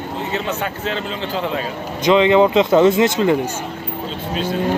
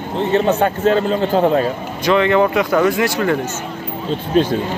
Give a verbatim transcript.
yigirma sakkiz yarim millionga to'xtadi aka. Joyiga borib to'xtadi. O'zingiz nech pul dedingiz? o'ttiz besh dedi.